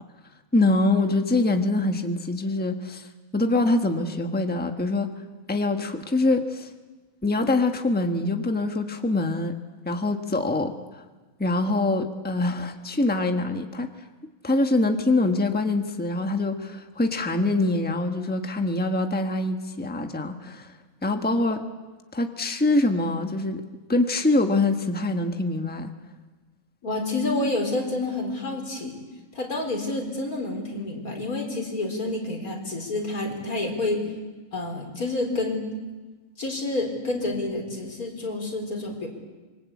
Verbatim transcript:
能，我觉得这一点真的很神奇，就是我都不知道他怎么学会的。比如说，哎，要出，就是你要带他出门，你就不能说出门，然后走，然后呃去哪里哪里，他他就是能听懂这些关键词，然后他就会缠着你，然后就说看你要不要带他一起啊，这样，然后包括他吃什么，就是跟吃有关的词，他也能听明白。哇，其实我有时候真的很好奇，他到底是不是真的能听明白？因为其实有时候你给他指示他，他也会呃，就是跟就是跟着你的指示做事这种，比